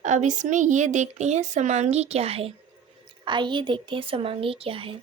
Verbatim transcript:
अब इसमें ये देखते हैं समांगी क्या है। आइए देखते हैं समांगी क्या है।